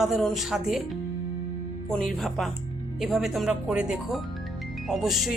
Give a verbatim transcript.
সাধারণ স্বাদে পনির ভাপা। এভাবে তোমরা করে দেখো, অবশ্যই